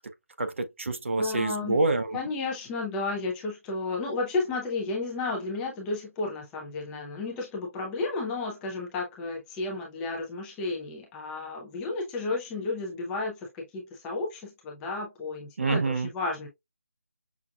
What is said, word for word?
Ты как-то чувствовала ся Ам, изгоем? конечно, да, я чувствовала. Ну, вообще, смотри, я не знаю, вот для меня это до сих пор, на самом деле, наверно, ну, не то чтобы проблема, но, скажем так, э, тема для размышлений. А, в юности же очень люди сбиваются в какие-то сообщества, да, по интересам. Это очень Мгм. важно.